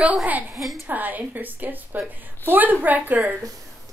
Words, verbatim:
Girl had hentai in her sketchbook. For the record,